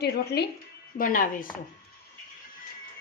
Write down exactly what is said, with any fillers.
રોટલી બનાવીશું।